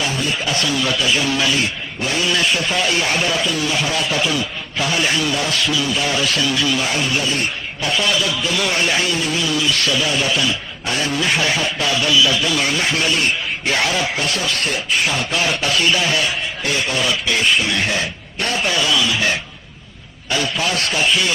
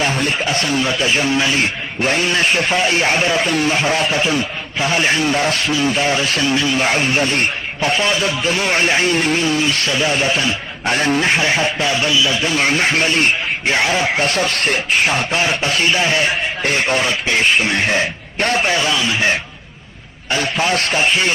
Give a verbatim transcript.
مكأسا وتجملي وإن شفائي عبرة محراقة فهل عند رسم دارس من معذبي فصادت دموع العين مني سبابة على النحر حتى بل دمع محملی. یہ عرب کا سب سے شاہکار قصیدہ ہے، ایک عورت کے عشق میں ہے. کیا پیغام ہے؟ الفاظ کا کھیل